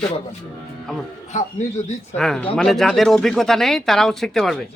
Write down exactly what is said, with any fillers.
পারবেন। আপনি যদি মানে যাদের অভিজ্ঞতা নেই তারাও শিখতে পারবে।